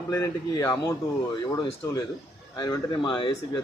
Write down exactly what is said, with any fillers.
కంప్లైనెంట్కి amount ఇవ్వడం ఇష్టం లేదు. ఆయన వెంటనే మా ఏసీబీ